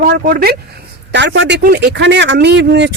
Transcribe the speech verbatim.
ব্যবহার করবেন। তারপর দেখুন এখানে আমি